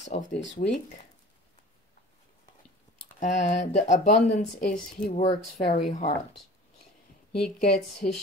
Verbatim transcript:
of this week. Uh, the abundance is he works very hard. He gets his